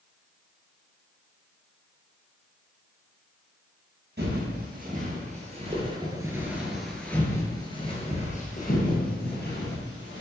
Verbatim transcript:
(no speech)